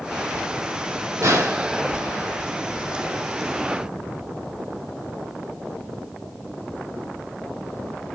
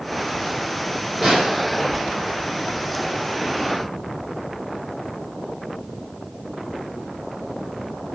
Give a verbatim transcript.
(no speech)